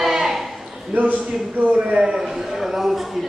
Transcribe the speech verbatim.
Nóżki w górę, rączki